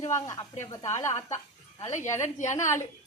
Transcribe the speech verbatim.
வாங்க அப்படியே பார்த்தாலும் ஆத்தா நல்ல எனர்ஜியான ஆள்.